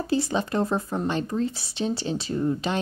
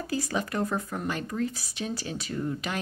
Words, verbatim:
These left over from my brief stint into dining